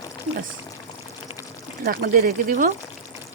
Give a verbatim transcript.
ব্যাস ঢাকনা দিয়ে রেখে দিব।